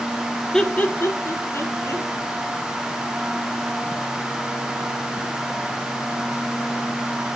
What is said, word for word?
(no speech)